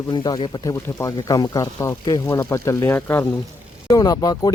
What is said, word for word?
ਆਪਣੀ ਡਾ ਕੇ ਪੱਠੇ ਪੁੱਠੇ ਪਾ ਕੇ ਕੰਮ ਕਰਤਾ ਓਕੇ। ਹੁਣ ਆਪਾਂ ਚੱਲੇ ਆ ਘਰ ਨੂੰ। ਹੁਣ ਆਪਾਂ